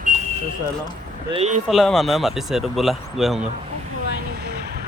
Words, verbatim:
এইফালে মানুহে মাতিছে এইটো বোলা গৈ আহোঁগৈ